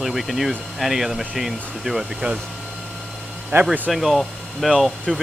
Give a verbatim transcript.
We can use any of the machines to do it because every single mill, two